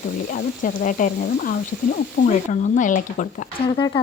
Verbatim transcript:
ഉള്ളി അതും ചെറുതായിട്ട് അരിഞ്ഞതും ആവശ്യത്തിന് ഉപ്പും കൂടി ഇട്ടൊന്ന് ഇളക്കി കൊടുക്കുക. ചെറുതായിട്ട്